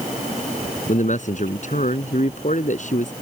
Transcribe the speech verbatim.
When the messenger returned, he reported that she was